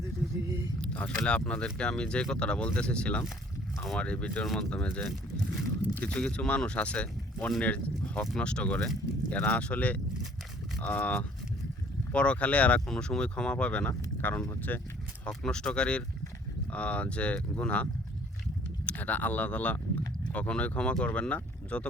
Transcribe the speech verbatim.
আসলে আপনাদেরকে আমি যে কথাটা বলতে চেয়েছিলাম আমার এই ভিডিওর মাধ্যমে, যে কিছু কিছু মানুষ আছে অন্যের হক নষ্ট করে, এরা আসলে পরকালে এরা কোনো সময় ক্ষমা পাবে না। কারণ হচ্ছে হক নষ্টকারীর যে গুনাহ, এটা আল্লাহ তাআলা কখনোই ক্ষমা করবেন না। যত